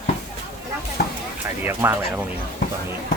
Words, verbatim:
ขายดีมากเลยนะตรงนี้ตรงนี้